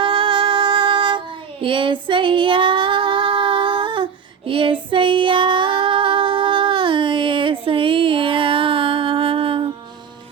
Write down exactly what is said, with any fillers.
యేసయ్యా యేసయ్యా యేసయ్యా